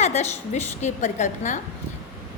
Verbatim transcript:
आदर्श विश्व की परिकल्पना